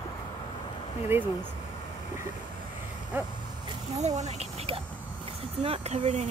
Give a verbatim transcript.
Look at these ones. Oh, another one I can pick up because it's not covered in